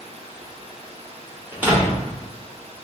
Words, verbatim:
(no speech)